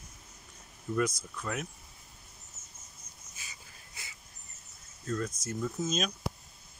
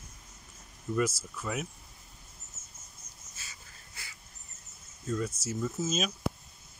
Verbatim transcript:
Du willst doch quälen? Übelst die Mücken hier.